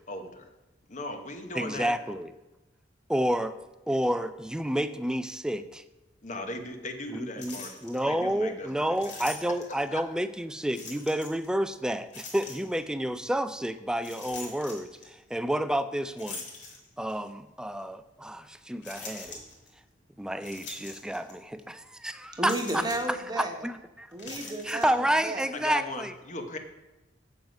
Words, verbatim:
older. No, we ain't doing exactly. that. Exactly. Or or you make me sick. No, they do they do do that, Mark. No, that no, I don't I don't make you sick. You better reverse that. You making yourself sick by your own words. And what about this one? Um uh oh, shoot, I had it. My age just got me. We can now that. All right, exactly. You a